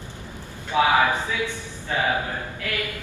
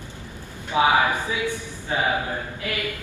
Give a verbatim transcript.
five, six, seven, eight.